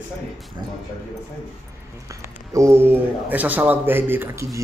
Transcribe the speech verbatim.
Isso aí, né? O... Essa sala do B R B aqui de